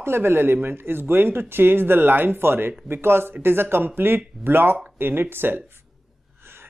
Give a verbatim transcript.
level element is going to change the line for it because it is a complete block in itself.